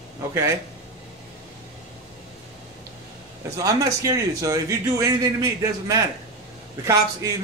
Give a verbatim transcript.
Okay? And so I'm not scared of you. So if you do anything to me, it doesn't matter. The cops even